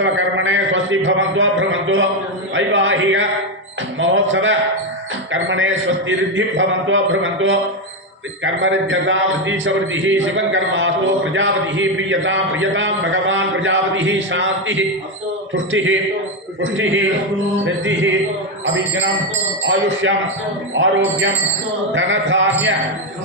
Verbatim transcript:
कर्मणे स्वस्ति भवन्तु भ्रमन्तु वैवाहिक महोत्सव कर्मणे स्वस्ति रिद्धि भवन्तु भ्रमन्तु कर्मरिध्यता वृद्धिशवृद्धिः शिवं कर्मास्तु प्रजापतिः प्रियतां प्रियतां भगवान् प्रजापतिः शान्तिः तुष्टिः पुष्टिः वृद्धिः अभिज्ञानम् आयुष्यम् आरोग्यं धनधान्य